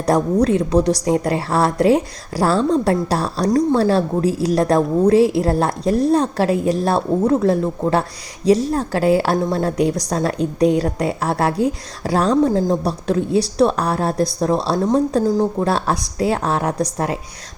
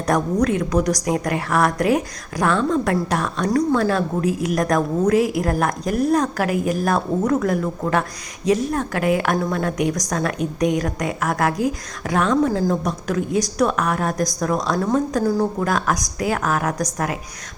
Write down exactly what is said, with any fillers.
ಊರಿರ್ಬೋದು ಸ್ನೇಹಿತರೆ. ಆದರೆ ರಾಮಬಂಟ ಹನುಮನ ಗುಡಿ ಇಲ್ಲದ ಊರೇ ಇರಲ್ಲ. ಎಲ್ಲ ಕಡೆ ಎಲ್ಲ ಊರುಗಳಲ್ಲೂ ಕೂಡ ಎಲ್ಲ ಕಡೆ ಹನುಮನ ದೇವಸ್ಥಾನ ಇದ್ದೇ ಇರುತ್ತೆ. ಹಾಗಾಗಿ ರಾಮನನ್ನು ಭಕ್ತರು ಎಷ್ಟು ಆರಾಧಿಸ್ತಾರೋ ಹನುಮಂತನನ್ನು ಕೂಡ ಅಷ್ಟೇ ಆರಾಧಿಸ್ತಾರೆ.